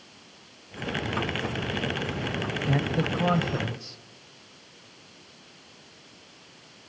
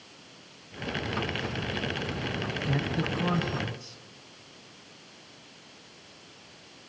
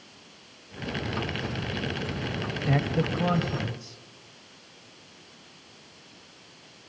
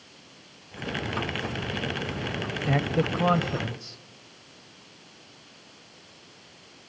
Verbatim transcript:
Active conference.